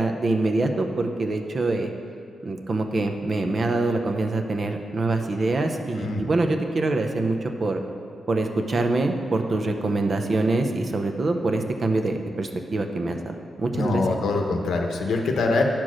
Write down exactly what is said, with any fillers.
de inmediato, porque de hecho, eh, mm, como que me me ha dado la confianza de tener nuevas ideas. Y y bueno, yo te quiero agradecer mucho por por escucharme, por tus recomendaciones y sobre todo por este cambio de de perspectiva que me has dado. Muchas gracias. No, todo lo contrario. Soy yo el que te agra